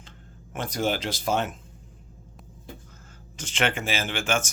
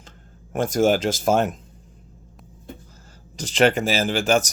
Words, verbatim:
Went through that just fine. Just checking the end of it. That's